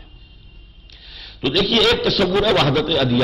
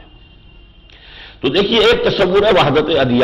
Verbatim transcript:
तो देखिए, एक तस्वुर है वहदत अदियान